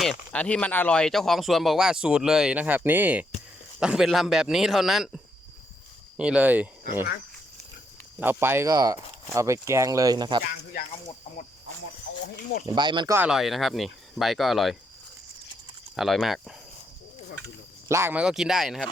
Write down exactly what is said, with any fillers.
นี่อันที่มันอร่อยเจ้าของสวนบอกว่าสูตรเลยนะครับนี่ต้องเป็นลำแบบนี้เท่านั้นนี่เลยนี่เอาไปก็เอาไปแกงเลยนะครับอย่างคืออย่างเอาหมดเอาหมดเอาหมดเอาให้หมดใบมันก็อร่อยนะครับนี่ใบก็อร่อยอร่อยมากรากมันก็กินได้นะครับ